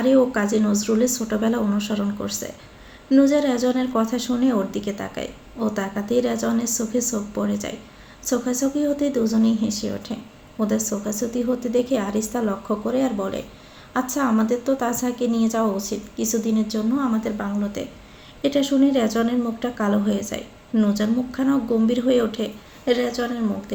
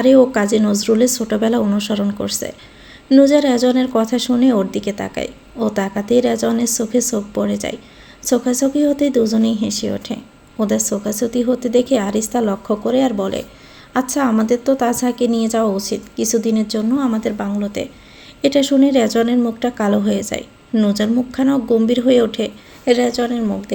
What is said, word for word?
আরে ও কাজী নজরুলের ছোটোবেলা অনুসরণ করছে। নুজা রেজওয়ানের কথা শুনে ওর দিকে তাকায়। ও তাকাতেই রেজওয়ানের চোখে চোখ পড়ে যায়। চোখাচোখি হতে দুজনেই হেসে ওঠে। ওদের চোখাচোখি হতে দেখে আরিস্তা লক্ষ্য করে আর বলে, আচ্ছা আমাদের তো তাজহাকে নিয়ে যাওয়া উচিত কিছুদিনের জন্য আমাদের বাংলোতে। এটা শুনে রেজওয়ানের মুখটা কালো হয়ে যায়। নুজার মুখখানাও গম্ভীর হয়ে ওঠে রেজওয়ানের মুখ